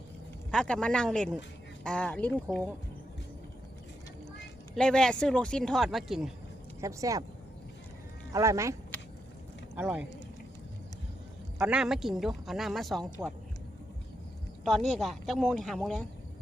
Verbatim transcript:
พากันมานั่งเล่นอ่าริมโขงเลยแวะซื้อลูกชิ้นทอดมากินแซ่บๆอร่อยไหมอร่อยเอาน้ำมากินดูเอาน้ำมาสองขวดตอนนี้กะจักโมงที่ห้าโมงแล้ว